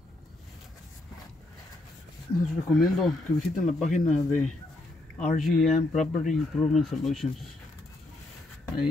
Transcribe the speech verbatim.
Les recomiendo que visiten la página de R G M Property Improvement Solutions.